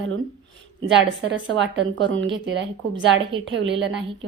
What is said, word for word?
घालून जाडसर असं वाटण करून घेतलेलं आहे. खूप जाड हे ठेवलेलं नाही.